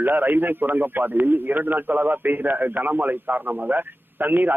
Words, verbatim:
railway சுரங்கப்பாதையில் இரண்டு நாட்களாக பெய்த கனமழை காரணமாக தண்ணீர்